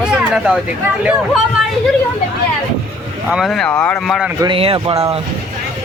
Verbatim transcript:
પસંદ નથી આવતી લેવું આમાં છે ને હાડ માળા ઘણી હે પણ